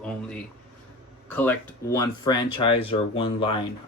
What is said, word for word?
only collect one franchise or one line.